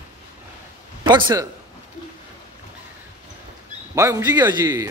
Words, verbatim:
박스. 많이 움직여야지.